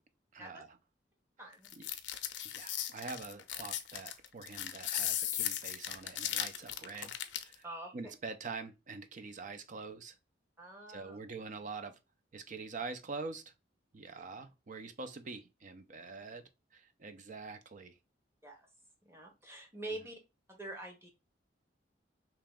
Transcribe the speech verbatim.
uh, yeah, I have a clock that for him that has a kitty face on it, and it lights up red oh. when it's bedtime, and Kitty's eyes close. Oh. So we're doing a lot of, is Kitty's eyes closed? Yeah. Where are you supposed to be? In bed. Exactly. Yes. Yeah. Maybe other idea